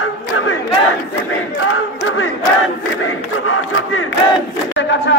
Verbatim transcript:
NCP NCP NCP যুবশক্তি NCP কাছে